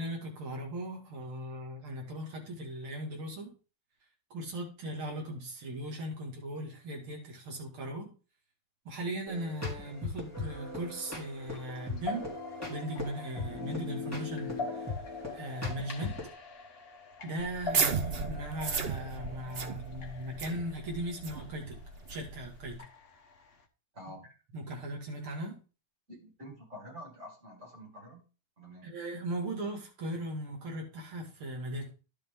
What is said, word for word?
أنا ككهربا آه، أنا طبعا خدت في أيام الدراسة كورسات لها علاقة بالديستريبيوشن كنترول الحاجات ديت الخاصة بالكهرباء. وحاليا أنا باخد كورس بيم بيلدينج بيلدينج انفورميشن مانجمنت ده مع مع مكان أكاديمي اسمه كايتك، شركة كايتك. اه ممكن حضرتك سمعت عنها؟ دي بتتم في القاهرة؟ انت اصلا انت اصلا من القاهرة ولا منين؟ آه، موجودة في القاهرة، المقر بتاعها في مدينة